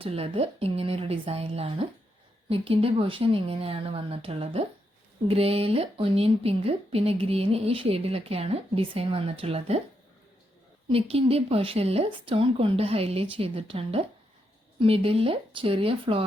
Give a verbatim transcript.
ഉള്ളത് ഇങ്ങനെ ഒരു ഡിസൈനിലാണ്. നെക്കിൻ്റെ പോർഷൻ ഇങ്ങനെയാണ് വന്നിട്ടുള്ളത്. ഗ്രേയിൽ ഒനിയൻ പിങ്ക് പിന്നെ ഗ്രീൻ ഈ ഷെയ്ഡിലൊക്കെയാണ് ഡിസൈൻ വന്നിട്ടുള്ളത്. നെക്കിൻ്റെ പോർഷനിൽ സ്റ്റോൺ കൊണ്ട് ഹൈലൈറ്റ് ചെയ്തിട്ടുണ്ട്. മിഡിലിൽ ചെറിയ ഫ്ലവർ